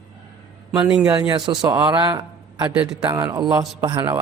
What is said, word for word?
meninggalnya seseorang ada di tangan Allah Subhanahu wa